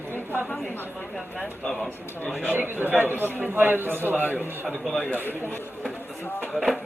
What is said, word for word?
Tamam. İnşallah. Hayırlısı olsun. Hadi kolay gelsin.